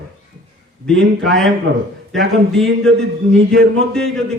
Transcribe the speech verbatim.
দিন কায়েম করো। এখন দিন যদি নিজের মধ্যেই যদি